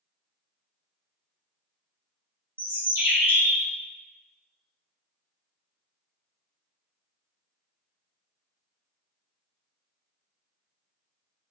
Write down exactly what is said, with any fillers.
(no speech)